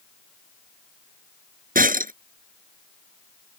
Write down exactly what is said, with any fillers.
(no speech)